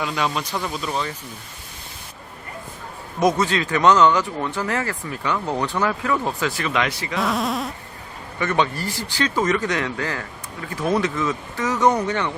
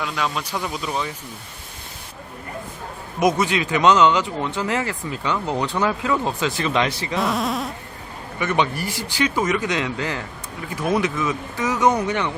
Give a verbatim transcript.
다른 데 한번 찾아보도록 하겠습니다. 뭐 굳이 대만 와가지고 온천 해야겠습니까? 뭐 온천 할 필요도 없어요. 지금 날씨가 여기 막 이십칠 도 이렇게 되는데 이렇게 더운데 그 뜨거운 그냥